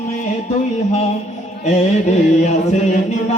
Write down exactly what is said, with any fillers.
দুই হাত এড়ে আছে